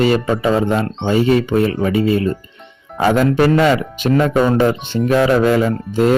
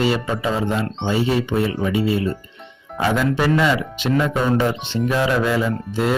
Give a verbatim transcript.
செய்யப்பட்டவர்தான் வைகை புயல் வடிவேலு. அதன் பின்னர் சின்ன கவுண்டர், சிங்காரவேலன், தேவ